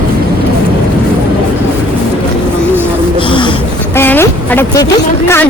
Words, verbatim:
അടച്ചിട്ട്